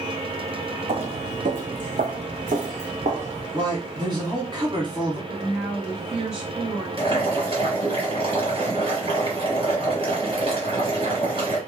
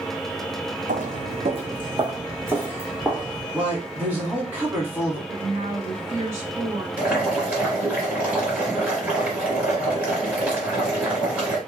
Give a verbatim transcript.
Why, there's a whole cupboard full of... And now the fierce horde.